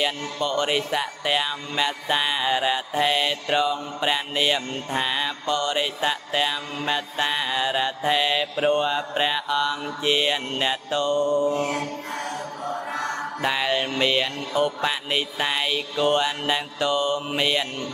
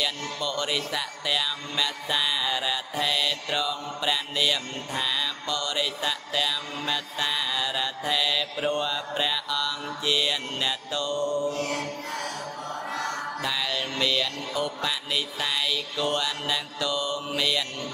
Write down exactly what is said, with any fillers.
ยันบริสัทเตียมแมสาระเทตรงปราเนียมถาบริสัทเตียมแมสาระเทปรัวพระองค์เจียนเนโตได้เมียนอุปนิสัยกวนดังโตเมียน